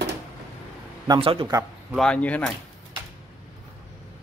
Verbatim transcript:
năm sáu chục cặp loa như thế này.